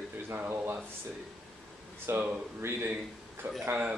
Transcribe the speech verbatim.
There's not a whole lot to see. So reading yeah. kind of